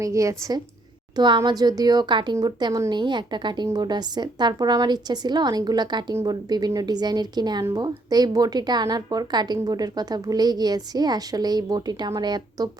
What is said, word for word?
গিয়েছে। তো আমার যদিও কাটিং বোর্ড তেমন নেই, একটা কাটিং বোর্ড আছে। তারপর আমার ইচ্ছা ছিল অনেকগুলো কাটিং বোর্ড বিভিন্ন ডিজাইনের কিনে আনবো। তো এই বটিটা আনার পর কাটিং বোর্ডের কথা ভুলেই গিয়েছি। আসলে এই বটিটা আমার এত